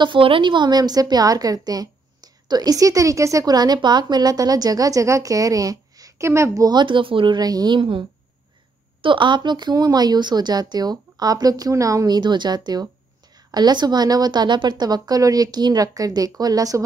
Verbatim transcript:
तो फ़ौरन ही वो हमें हमसे प्यार करते हैं। तो इसी तरीके से कुरान पाक में अल्लाह ताला जगह जगह कह रहे हैं कि मैं बहुत गफूरुर रहीम हूँ। तो आप लोग क्यों मायूस हो जाते हो, आप लोग क्यों ना उम्मीद हो जाते हो? अल्लाह सुब्हानहू व तआला पर तवक्कुल और यकीन रख कर देखो। अल्लाह सुब्हानहू